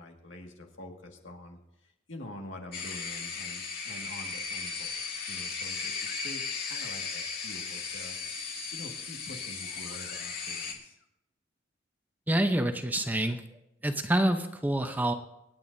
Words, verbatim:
like laser focused on, you know, on what I'm doing and, and, and on the end goal. You know, so it, it creates kind of like that fuel to, you know, keep pushing me through whatever activities. Yeah, I hear what you're saying. It's kind of cool how